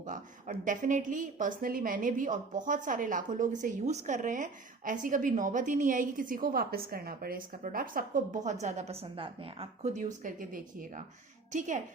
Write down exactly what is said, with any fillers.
होगा। और definitely personally मैंने भी और बहुत सारे लाखों लोग इसे यूज़ कर रहे हैं, ऐसी कभी नौबत ही नहीं आएगी किसी को वापस करना पड़े इसका प्रोडक्ट। सबको बहुत ज़्यादा पसंद आते हैं, आप खुद यूज़ करके देखिएगा, ठीक है।